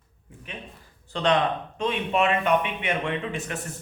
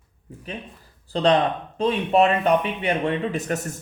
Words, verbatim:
Okay, so the two important topic we are going to discuss is